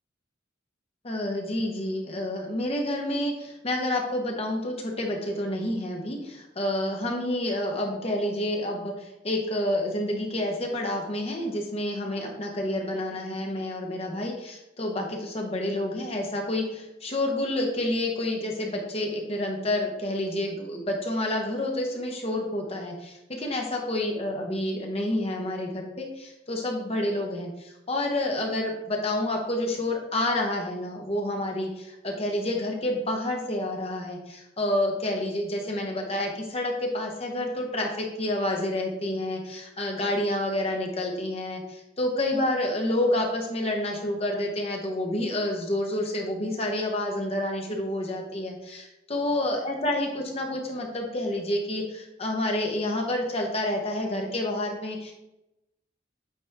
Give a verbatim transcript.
अ, जी, जी। अ, मेरे घर में मैं अगर आपको बताऊँ तो छोटे बच्चे तो नहीं हैं अभी। अ, हम ही अ, अब कह लीजिए अब एक ज़िंदगी के ऐसे पड़ाव में हैं जिसमें हमें अपना करियर बनाना है, मैं और मेरा भाई। तो बाकी तो सब बड़े लोग हैं। ऐसा कोई शोरगुल के लिए कोई जैसे बच्चे एक निरंतर कह लीजिए ग बच्चों वाला घर हो तो इस समय शोर होता है। लेकिन ऐसा कोई अ, अभी नहीं है हमारे घर पे, तो सब बड़े लोग हैं। और अगर बताऊँ आपको जो शोर आ रहा है ना, वो हमारी अ, कह लीजिए घर के बाहर से आ रहा है। अ, कह लीजिए जैसे मैंने बताया कि सड़क के पास है घर तो ट्रैफ़िक की आवाज़ें रहती हैं, अ, गाड़ियाँ वग़ैरह निकलती हैं। तो कई बार अ, लोग आपस में लड़ना शुरू कर देते हैं, तो वो भी अ, ज़ोर-ज़ोर से वो भी सारी आवाज़ अंदर आनी शुरू हो जाती है। तो ऐसा ही कुछ ना कुछ मतलब कह लीजिए कि हमारे यहाँ पर चलता रहता है घर के बाहर में